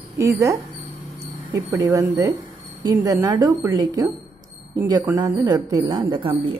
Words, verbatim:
இத இப்படி வந்து இந்த நடு புள்ளிக்கும் இங்க கொண்டாந்து நிறுத்திடலாம் இந்த கம்பியை.